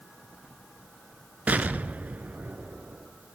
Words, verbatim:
(no speech)